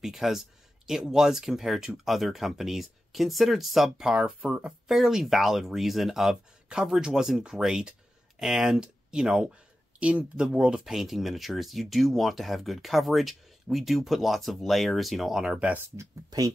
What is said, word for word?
because it was, compared to other companies, considered subpar for a fairly valid reason of coverage wasn't great, and, you know, in the world of painting miniatures, you do want to have good coverage. We do put lots of layers, you know, on our best paint